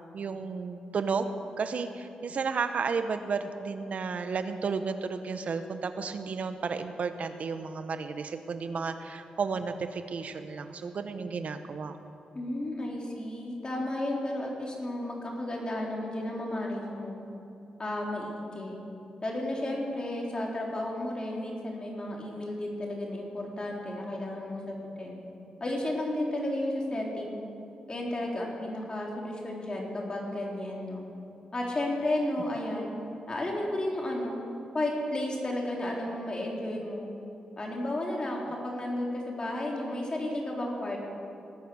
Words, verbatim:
yung tunog. Kasi minsan nakakaalibat-bat din na laging tunog ng tunog yung cellphone tapos hindi naman para importante yung mga mare-receive kundi mga common notification lang. So, gano'n yung ginagawa ko. Hmm, I see. Tama 'yan pero at least 'no, mag ang kagandahan naman diyan namamarinig mo, ah, maigi. Lalo na siyempre sa trabaho mo rin minsan may mga email din talaga na importante na kailangan mong sagutin. Ayusin lang din talaga yung sa setting. Ayan talaga ang pinakasolusyon diyan kapag ganyan 'no. At siyempre 'no, ayan, ah, alamin mo rin yung ano, quiet place talaga na alam mong ma-e-enjoy mo. Halimbawa na lang kapag nandun ka sa bahay niyo, may sarili ka bang kwarto?